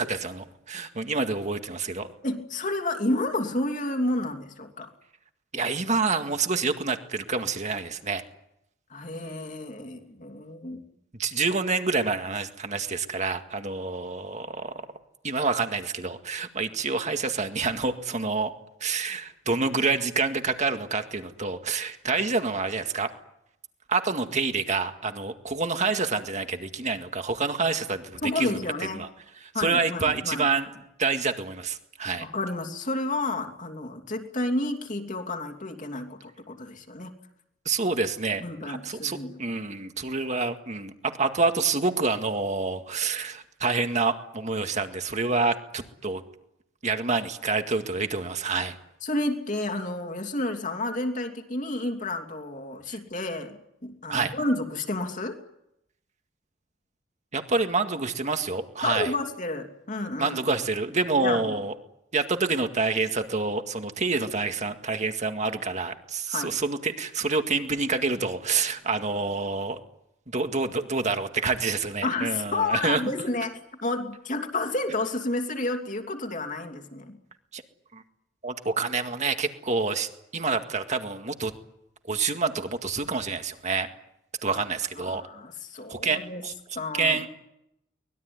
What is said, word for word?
ったやつ、あの、今でも覚えてますけど。え、それは今もそういうもんなんでしょうか？いや、今はもう少し良くなってるかもしれないですね。へえ。じじゅうごねんぐらい前の話、話ですから、あの今はわかんないですけど、まあ、一応歯医者さんにあの、その、どのぐらい時間がかかるのかっていうのと、大事なのはあれじゃないですか。後の手入れが、あの、ここの歯医者さんじゃなきゃできないのか、他の歯医者さんでもできるのそこですよね。かっていうのは、それはい一番、一はいはいは番大事だと思います。はい。い。わかります。それは、あの、絶対に聞いておかないといけないことってことですよね。そうですね。は、分娩そ、そ、うする。ん、それは、うん、あ、後々すごくあの、大変な思いをしたんで、それはちょっと、やる前に聞かれておいた方がいいと思います。はい。それって、あの、安則さんは全体的にインプラントをして、あの、はい。満足してます？やっぱり満足してますよ。はい。満足はしてる。うん満足うん。はしてる。でじゃあ、も、やった時の大変さと、その手入れの大変さ、大変さもあるから、そ、はい。そのて、それを天秤にかけると、あのどう、どう、どうどうだろうって感じですよね。うあ、そうなんですん。ね。もうひゃくパーセントおすすめするよっていうことではないんですね。お、お金もね、結構し、今だったら多分もっとごじゅうまんとかもっとするかもしれないですよね。ちょっとわかんないですけど、ああ、保険、そうです保険、か。